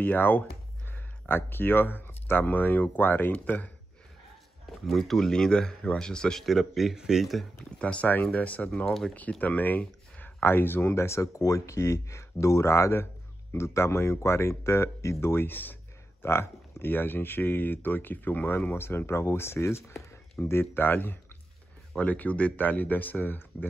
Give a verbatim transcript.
Aqui, ó, tamanho quarenta. Muito linda. Eu acho essa chuteira perfeita. E tá saindo essa nova aqui também. A Zoom dessa cor aqui dourada. Do tamanho quarenta e dois, tá? E a gente tô aqui filmando, mostrando pra vocês em detalhe. Olha aqui o detalhe dessa, dessa